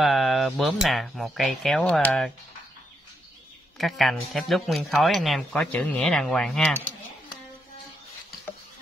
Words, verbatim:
uh, bướm nè, một cây kéo uh, cắt cành thép đúc nguyên khối anh em, có chữ nghĩa đàng hoàng ha.